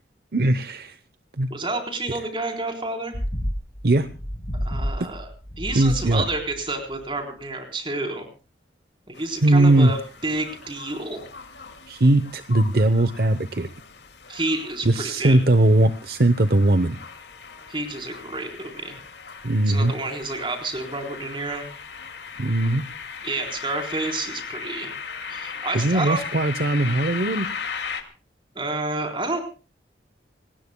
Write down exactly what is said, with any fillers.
Was Al Pacino the guy in Godfather? Yeah. Uh, he's, he's in some yeah. other good stuff with Robert De Niro too. Like he's kind mm. of a big deal. Heat, The Devil's Advocate. Heat is the pretty scent good. of a scent of the woman. Heat is a great movie. Mm-hmm. It's another one. He's like opposite of Robert De Niro. Mm-hmm. Yeah, Scarface is pretty. I, Isn't that Once Upon a Time in Hollywood? Uh, I don't.